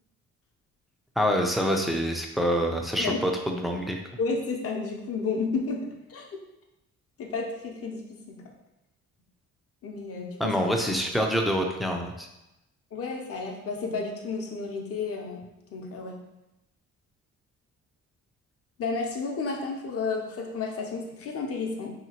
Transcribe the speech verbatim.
Ah ouais, ça va, c'est c'est pas, ça change pas trop de l'anglais, quoi. Ouais, c'est ça. Du coup, bon, c'est pas très très difficile, quoi. Mais euh, du Ah, coup, mais en c'est vrai, c'est super dur de retenir, hein. ouais, ça a l'air. Bah, c'est pas du tout nos sonorités, euh, donc euh, ouais. Bah, merci beaucoup, Martin, pour, euh, pour cette conversation. C'est très intéressant.